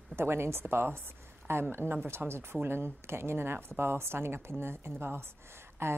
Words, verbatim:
that went into the bath. Um, a number of times I'd fallen getting in and out of the bath, standing up in the in the bath.